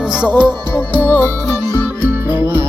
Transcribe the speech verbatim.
โส